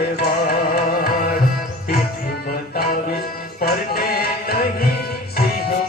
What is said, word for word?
તીર્થ બતાવે પરને નહીં સિંહ